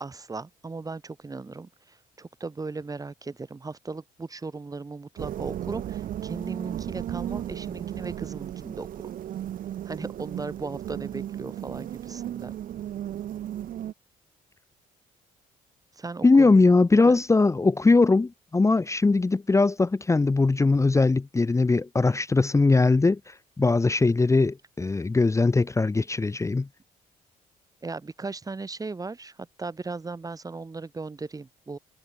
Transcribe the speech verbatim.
asla ama ben çok inanırım. Çok da böyle merak ederim. Haftalık burç yorumlarımı mutlaka okurum. Kendiminkiyle kalmam, eşiminkini ve kızımınkini de okurum. Hani onlar bu hafta ne bekliyor falan gibisinden. Sen okur Bilmiyorum musun ya, böyle? biraz da okuyorum ama şimdi gidip biraz daha kendi burcumun özelliklerini bir araştırasım geldi. Bazı şeyleri e, gözden tekrar geçireceğim. Ya birkaç tane şey var. Hatta birazdan ben sana onları göndereyim. Bu